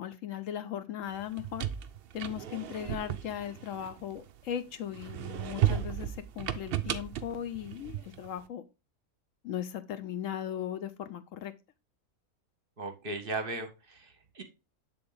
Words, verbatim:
al final de la jornada, mejor, tenemos que entregar ya el trabajo hecho y muchas veces se cumple el tiempo y el trabajo no está terminado de forma correcta. Ok, ya veo. Y